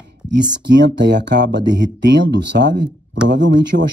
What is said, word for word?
esquenta e acaba derretendo, sabe? Provavelmente eu achei